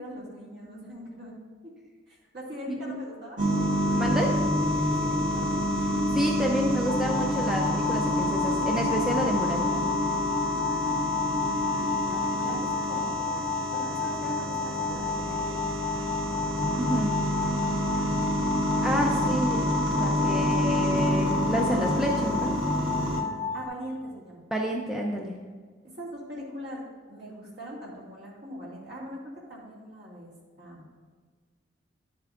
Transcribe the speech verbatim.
Los niños, no sé, ¿La Sirenita no te gustaba? ¿Manda? Sí, también me gustaban mucho las películas de princesas, en especial la de Mulan. Ah, sí, la que lanza las flechas, ¿no? Ah, Valiente se llama. Valiente, ándale. Esas dos películas me gustaron tanto Mulan como Valiente. Ah, bueno, creo que también la de esta.